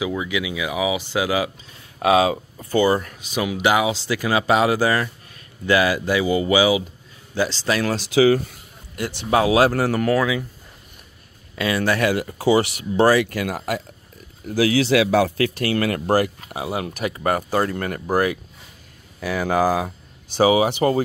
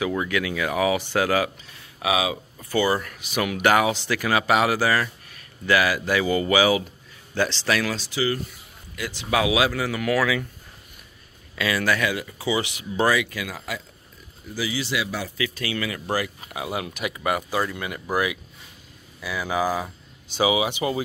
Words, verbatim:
So we're getting it all set up uh, for some dowels sticking up out of there that they will weld that stainless to. It's about eleven in the morning, and they had, of course, break, and I, they usually have about a fifteen minute break. I let them take about a thirty minute break, and uh, so that's what we